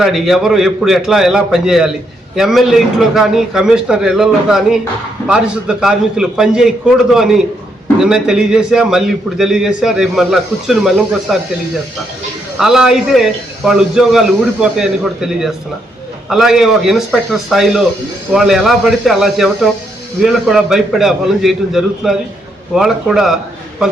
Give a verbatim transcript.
ఎవరు ఎప్పుడు ఎట్లా ఎలా పనిచేయాలి, ఎమ్మెల్యే ఇంట్లో కానీ కమిషనర్ ఇళ్లలో కానీ పారిశుద్ధ కార్మికులు పనిచేయకూడదు అని నిన్న తెలియజేసా, మళ్ళీ ఇప్పుడు తెలియజేసా, రేపు మళ్ళీ కూర్చుని మళ్ళీ ఇంకోసారి తెలియజేస్తా. అలా అయితే వాళ్ళ ఉద్యోగాలు ఊడిపోతాయని కూడా తెలియజేస్తున్నా. అలాగే ఒక ఇన్స్పెక్టర్ స్థాయిలో వాళ్ళు ఎలా పడితే అలా చెప్పటం, వీళ్ళకు కూడా భయపడే పనులు చేయటం జరుగుతున్నది. వాళ్ళకు కూడా